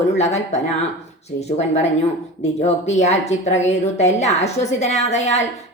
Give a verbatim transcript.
പോലുള്ള കൽപ്പന. ശ്രീശുകൻ പറഞ്ഞു, ദ്വിജോക്തിയാൽ ചിത്രകേതു തെല്ല ആശ്വസിതനാകയാൽ